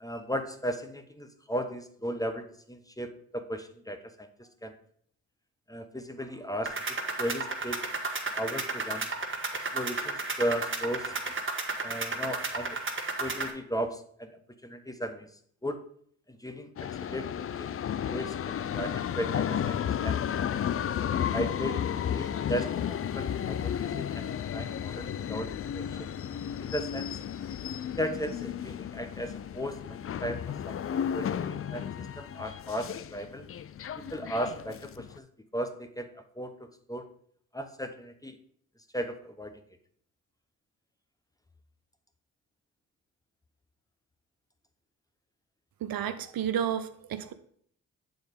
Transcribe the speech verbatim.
Uh, what's fascinating is how these low level decisions shape the question data scientists can uh, feasibly ask. If queries take hours to run, exploration uh, goes, uh, you know, and creativity drops and opportunities are missed. Good engineering accelerates accelerates an environment where data scientists can iterate, test difficult hypotheses, and refine models without distraction. In the sense, in that sense, engineering acts as a force multiplier for software development. When systems are fast, reliable, people ask better questions because they can afford to explore uncertainty instead of avoiding it. That speed of exp-